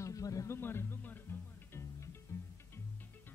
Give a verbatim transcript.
Numar